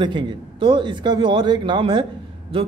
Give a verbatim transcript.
देखेंगे। तो इसका भी और एक नाम है जो